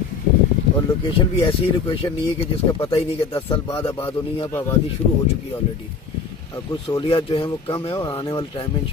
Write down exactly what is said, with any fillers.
और लोकेशन भी ऐसी लोकेशन नहीं है कि जिसका पता ही नहीं कि दस साल बाद आबाद होनी है। अब आबादी शुरू हो चुकी है ऑलरेडी। अब कुछ सहूलियात जो है वो कम है और आने वाले टाइम में